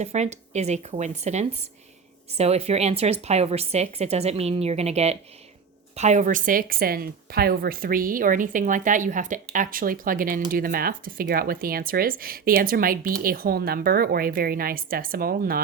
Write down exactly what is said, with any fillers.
different is a coincidence. So if your answer is pi over six, it doesn't mean you're going to get pi over six and pi over three or anything like that. You have to actually plug it in and do the math to figure out what the answer is. The answer might be a whole number or a very nice decimal, not